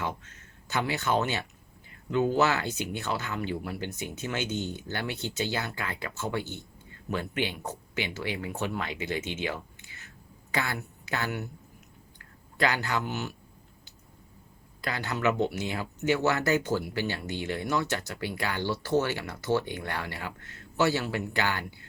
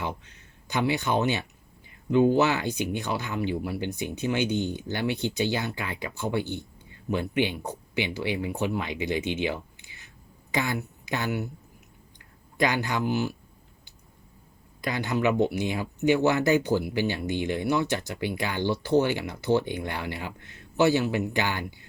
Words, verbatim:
เขาทำให้เขาเนี่ยรู้ว่าไอ้สิ่งที่เขาทำอยู่มันเป็นสิ่งที่ไม่ดีและไม่คิดจะย่างกายกลับเข้าไปอีกเหมือนเปลี่ยนเปลี่ยนตัวเองเป็นคนใหม่ไปเลยทีเดียวการการการทำการทำระบบนี้ครับเรียกว่าได้ผลเป็นอย่างดีเลยนอกจากจะเป็นการลดโทษให้กับนักโทษเองแล้วนะครับก็ยังเป็นการ